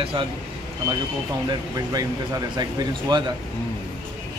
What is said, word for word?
साथ हमारे जो को फाउंडर कुबेश भाई, उनके साथ ऐसा एक्सपीरियंस हुआ था।